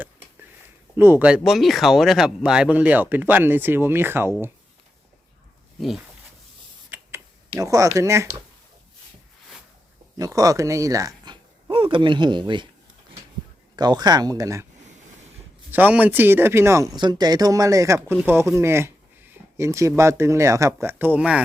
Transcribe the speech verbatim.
ลูกก็บ่มีเขานะครับบายเบิ่งแล้วเป็นวันนี่สิบ่มีเขานี่ยกข้อขึ้นนะยกข้อขึ้นในอีหล่ะโอ้ก็เป็นหูเว้ยเกาข้างเหมือนกันนะสองหมื่นสี่เด้อพี่น้องสนใจโทรมาเลยครับคุณพ่อคุณแม่เห็นชีพเบาตึงแล้วครับก็โทรมา